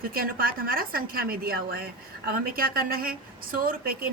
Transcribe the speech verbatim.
क्योंकि अनुपात हमारा संख्या में दिया हुआ है। अब हमें क्या करना है, सौ रुपये के